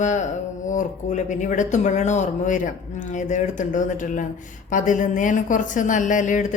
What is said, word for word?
ഓർക്കൂല. പിന്നെ ഇവിടെ എത്തുമ്പോഴാണ് ഓർമ്മ വരിക ഇത് എടുത്തുകൊണ്ട് വന്നിട്ടുള്ളതാണ്. അപ്പം അതിൽ നിന്ന് ഞാൻ കുറച്ച് നല്ല ഇല എടുത്തിട്ട്